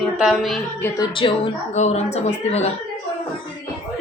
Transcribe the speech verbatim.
आता आम्ही घेतो जेवून. गौरांचा मस्ती बघा.